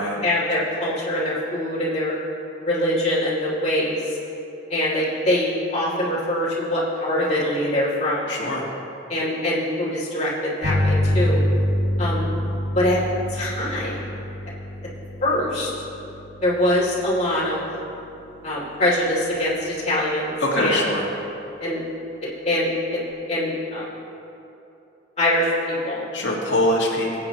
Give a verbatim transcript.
have their culture and their food and their religion and the ways, and they they often refer to what part of Italy they're from, and and food is directed that way too. Um, but at the time, at at first, there was a lot of, um, prejudice against Italians Okay, and sure. and and and and, um, Irish people. Sure, Polish people.